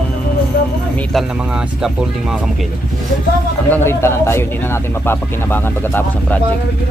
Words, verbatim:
metal na mga scaffolding mga kamukil. Hanggang rintalan tayo, hindi na natin mapapakinabangan pagkatapos ng project.